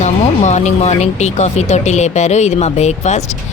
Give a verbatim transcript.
Morning morning tea coffee తోటి లేపారు. ఇది మా బ్రేక్ఫాస్ట్.